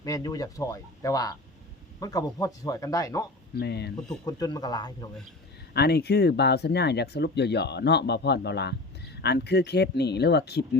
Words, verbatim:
แม่นอยู่อยากช่วยแต่ว่ามันก็บ่พอสิช่วยกันได้เนาะแม่นคนทุกข์คนจนมันก็หลายพี่น้องเอ้ยอันนี้คือบ่าวสัญญาอยากสรุปย่อๆเนาะบ่าวพรบ่าวลาอันคือเคสนี่หรือว่าคลิป